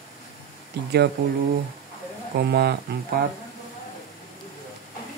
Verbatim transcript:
tiga puluh koma empat